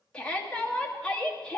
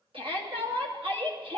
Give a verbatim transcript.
Can someone? Are you kidding?